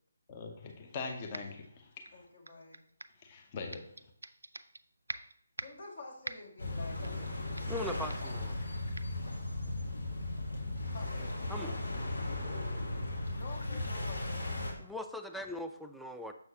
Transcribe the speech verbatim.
Okay, okay. Thank you, thank you. Okay, bye. Bye bye. Simple fasting இருக்கீங்களா எல்லாரும்? மூணு fasting ஆமா. Fasting? ஆமா. No food, no water. Most of the time, no food, no water.